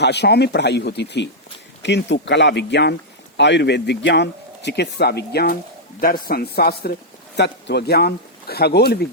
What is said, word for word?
भाषाओं में पढ़ाई होती थी, किंतु कला विज्ञान, आयुर्वेद विज्ञान, चिकित्सा विज्ञान, दर्शन शास्त्र, तत्व ज्ञान, खगोल विज्ञान